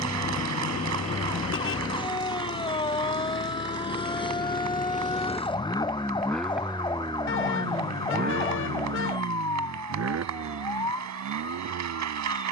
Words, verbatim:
(no speech)